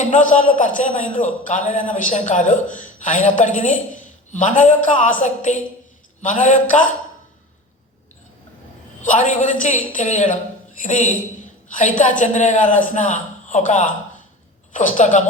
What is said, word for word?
ఎన్నోసార్లు పరిచయం అయినరు, కాలేదన్న విషయం కాదు. అయినప్పటికీ మన యొక్క ఆసక్తి, మన యొక్క వారి గురించి తెలియజేయడం, ఇది అయితా చంద్రయ్య గారు రాసిన ఒక పుస్తకము.